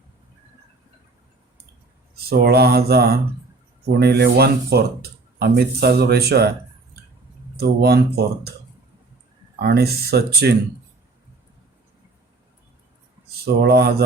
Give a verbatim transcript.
सोळा हजार गुणिले वन फोर्थ, अमितचा जो रेशो आहे तो वन फोर्थ, आणि सचिन सोळा हजार